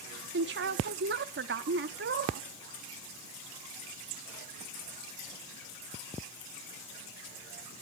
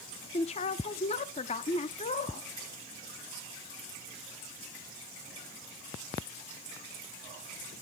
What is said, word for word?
And Charles has not forgotten after all.